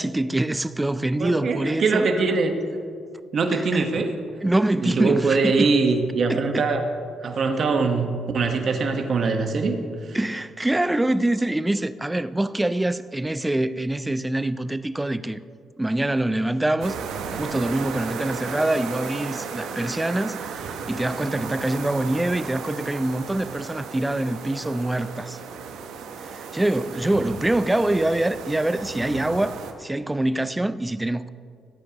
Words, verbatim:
Así que quedé súper ofendido ¿Por, por eso. ¿Qué no te tiene? ¿No te tiene fe? No me tiene fe. ¿Vos podés ir y afrontar, afrontar un, una situación así como la de la serie? Claro, no me tiene fe. Y me dice, a ver, ¿vos qué harías en ese, en ese escenario hipotético de que mañana nos levantamos, justo dormimos con la ventana cerrada y vos abrís las persianas y te das cuenta que está cayendo agua y nieve y te das cuenta que hay un montón de personas tiradas en el piso muertas? Yo digo, yo lo primero que hago es ir a ver, ir a ver si hay agua, si hay comunicación y si tenemos